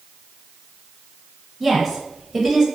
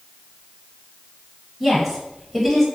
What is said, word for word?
Yes, if it is